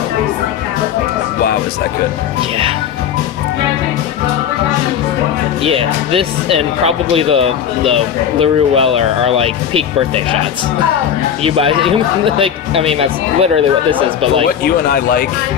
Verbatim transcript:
Wow, is that good? Yeah. Yeah, this and probably the the LaRue Weller are like peak birthday shots. You buy, like, I mean, that's literally what this is, but like. What you and I like